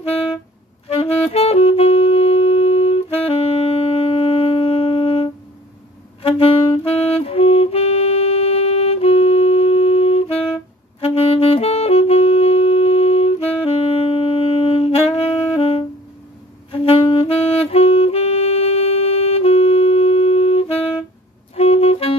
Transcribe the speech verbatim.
(no speech)